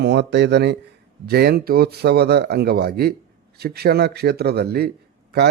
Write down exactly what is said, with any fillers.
ಮೂವತ್ತೈದನೇ ಜಯಂತ್ಯೋತ್ಸವದ ಅಂಗವಾಗಿ ಶಿಕ್ಷಣ ಕ್ಷೇತ್ರದಲ್ಲಿ